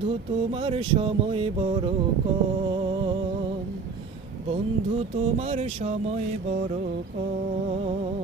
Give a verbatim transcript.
বন্ধু তোমার সময় বড় কম, বন্ধু তোমার সময় বড় কম।